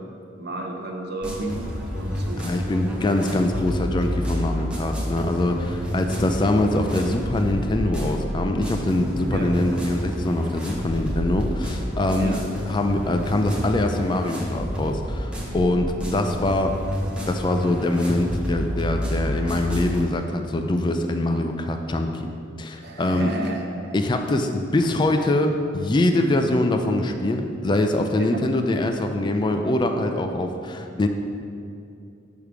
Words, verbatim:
malen kann soll. Ich bin ganz, ganz großer Junkie von Mario Kart. Ne? Also als das damals auf der Super Nintendo rauskam, nicht auf den Super Nintendo vierundsechzig, sondern auf der Super Nintendo, ähm, ja. haben, äh, kam das allererste Mario Kart raus. Und das war, das war so der Moment, der, der, der in meinem Leben gesagt hat, so, du wirst ein Mario Kart Junkie. Ähm, Ich habe das bis heute jede Version davon gespielt, sei es auf der Nintendo D S, auf dem Game Boy oder halt auch auf